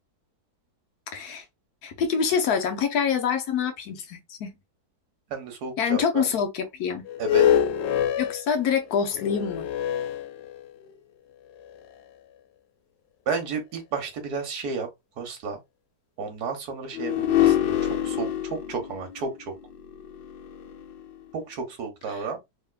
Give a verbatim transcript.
Peki bir şey söyleyeceğim. Tekrar yazarsa ne yapayım sence? Sen de soğuk Yani çok cevap mu ver. soğuk yapayım? Evet. Yoksa direkt ghostlayayım mı? Bence ilk başta biraz şey yap. Ghostla. Ondan sonra şey yapabilirsin. Çok soğuk. Çok çok ama. Çok çok. Çok çok soğuk davran.